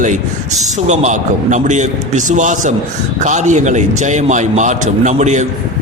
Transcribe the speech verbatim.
சுகமாக்கும். நம்முடைய விசுவாசம் காரியங்களை ஜெயமாய் மாற்றும். நம்முடைய